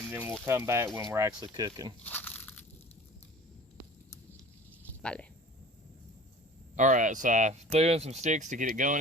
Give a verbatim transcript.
And then we'll come back when we're actually cooking. Vale. All right, so I threw in some sticks to get it going.